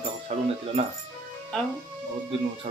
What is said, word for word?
छाड़ू नथिला ना आ बहुत दिन